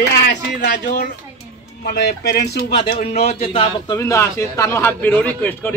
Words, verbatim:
आशी राजोर মানে পেরেন্টস উপাদে অন্য যেটা বক্তব্য আছে তানো হাত বিরো রিকোয়েস্ট করি